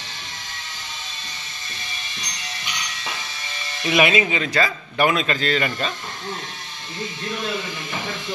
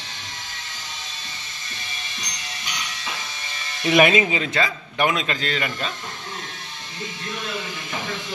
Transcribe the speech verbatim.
ఇది లైనింగ్ గురించా డౌన్ ఇక్కడ చేయడానికా?